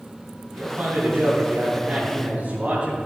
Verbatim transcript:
Positive joke, you have an action as you watch it.